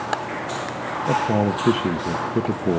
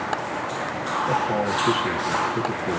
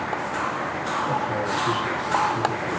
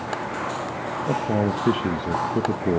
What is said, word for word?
That's all fishes are typical